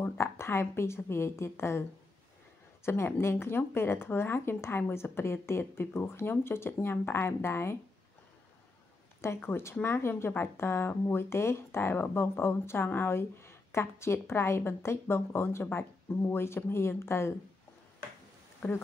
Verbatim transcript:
đã thay pi sập về tiệt từ sầm hẹp nên cái nhóm pe là thôi hát kim thay mười sập về tiệt bị buộc nhóm cho chật nhằm bài đáy tay cối chmát nhóm cho bạch tờ mùi tế tại bảo bông ôn tròn ơi cặp chiết prai bần tích bông ôn cho bạch mùi chấm hiền từ